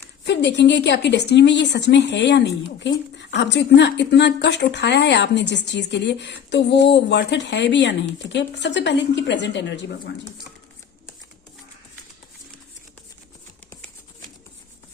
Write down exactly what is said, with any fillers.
फिर देखेंगे कि आपकी डेस्टिनी में ये सच में है या नहीं। ओके, आप जो इतना इतना कष्ट उठाया है आपने जिस चीज के लिए, तो वो वर्थ इट है भी या नहीं। ठीक है, सबसे पहले इनकी प्रेजेंट एनर्जी भगवान जी।